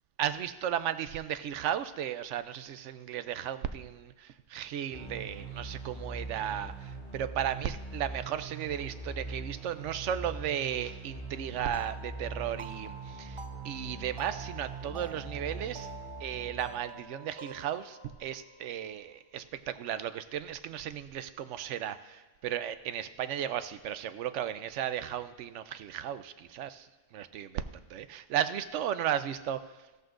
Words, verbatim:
¿Has visto La maldición de Hill House? De, o sea, no sé si es en inglés de Haunting Hill, de no sé cómo era. Pero para mí es la mejor serie de la historia que he visto, no solo de intriga, de terror y, y demás, sino a todos los niveles. Eh, la maldición de Hill House es eh, espectacular. La cuestión es que no sé en inglés cómo será, pero en España llegó así. Pero seguro que en inglés era de Haunting of Hill House, quizás. Me lo estoy inventando, ¿eh? ¿La has visto o no la has visto?